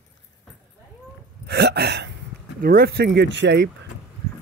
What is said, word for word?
The roof's in good shape.